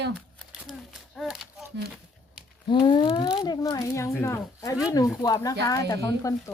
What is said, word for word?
เด็กหน่อยยังน้องอายุหนึ่งขวบนะคะแต่เขาคนโต